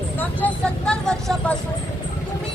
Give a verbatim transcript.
मागच्या सत्तर वर्षापासून